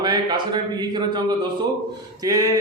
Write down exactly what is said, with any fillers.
मैं काशीराम की ये कहना चाहूँगा दोस्तों कि